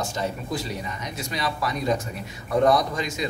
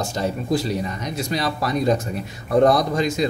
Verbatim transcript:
type में कुछ लेना है जिसमें आप पानी रख सकें और रात भर इसे